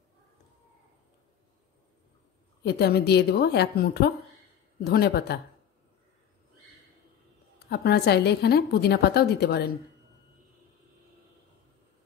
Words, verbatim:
এতে আমি দিয়ে দেব এক মুঠো ধনেপাতা। আপনারা চাইলে এখানে পুদিনা পাতাও দিতে পারেন।